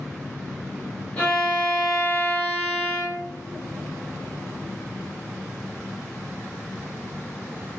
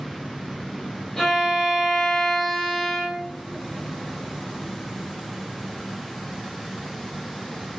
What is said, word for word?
(no speech)